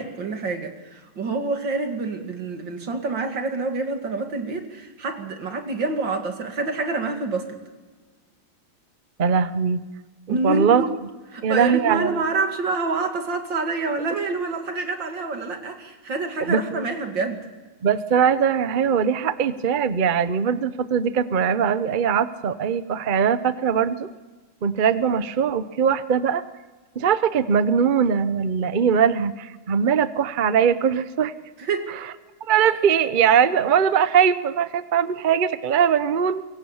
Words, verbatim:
كل حاجه، وهو خارج بال... بال... بالشنطه معاه الحاجات اللي هو جايبها لطلبات البيت، حد معدي جنبه عطس، خد الحاجه رماها في الباسكت. يا لهوي. والله يا لهوي انا على ما اعرفش بقى هو عطس عطس عاديه ولا ماله ولا الحاجه جت عليها ولا لا، خد الحاجه راح بس رماها بجد. بس انا عايزه اعمل حاجه، هو ليه حق يترعب يعني؟ برضو الفتره دي كانت مرعبه قوي، اي عطسه او اي كحه. يعني انا فاكره برضو كنت راكبه مشروع وفي واحده بقى مش عارفه كانت مجنونه ولا ايه مالها، عماله تكح عليا كل شويه. انا في ايه يعني؟ وانا بقى خايفه بقى خايفه اعمل حاجه شكلها مجنون.